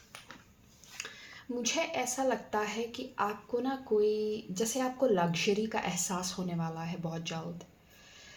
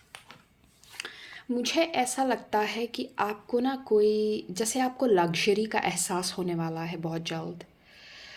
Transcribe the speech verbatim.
मुझे ऐसा लगता है कि आपको ना कोई जैसे आपको लग्ज़री का एहसास होने वाला है बहुत जल्द।